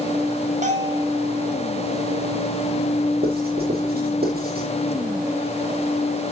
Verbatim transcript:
(no speech)